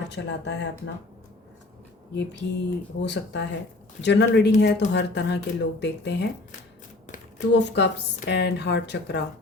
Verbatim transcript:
चलाता है अपना, ये भी हो सकता है। जनरल रीडिंग है तो हर तरह के लोग देखते हैं। Two of cups and heart chakra,